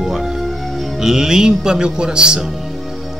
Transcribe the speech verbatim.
Limpa meu coração,